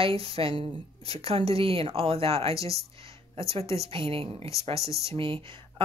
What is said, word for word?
life and fecundity and all of that. I just, that's what this painting expresses to me.